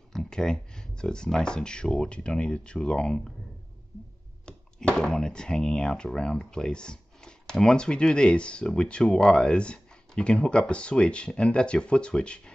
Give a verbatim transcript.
Okay, so it's nice and short. You don't need it too long. You don't want it hanging out around the place. And once we do this with two wires, you can hook up a switch, and that's your foot switch.